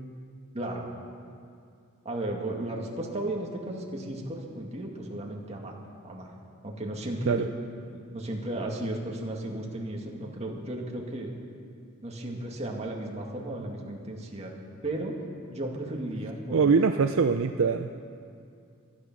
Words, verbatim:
Claro. A ver, pues, la respuesta hoy en este caso es que sí es correspondido, pues obviamente amar, amar. Aunque no siempre, Claro. no siempre así dos personas se gusten y eso, no creo, yo no creo que no siempre se ama de la misma forma o de la misma intensidad, pero yo preferiría, Oh, vi una obviamente, frase bonita.